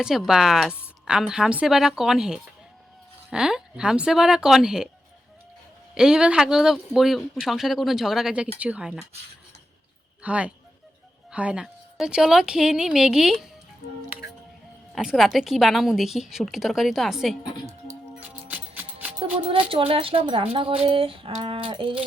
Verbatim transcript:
अच्छा बस हम हमसे बड़ा कौन है হ্যাঁ हमसे बड़ा कौन है এইভাবে থাকলে তো সংসারে কোনো ঝগড়া কাজা কিছুই হয় না হয় হয় না তো চলো খেয়ে নি ম্যাগি আজকে রাতে কি বানামু দেখি শুটকি তরকারি তো আছে তো বন্ধুরা চলে আসলাম রান্নাঘরে আর এই